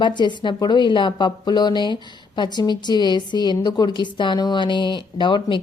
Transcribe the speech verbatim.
సాంబార్ చేసినప్పుడు ఇలా పప్పులోనే పచ్చిమిర్చి వేసి ఎందుకు ఉడికిస్తాను అనే డౌట్ మీకు